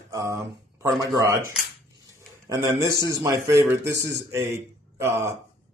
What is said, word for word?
um, part of my garage. And then this is my favorite. This is a uh,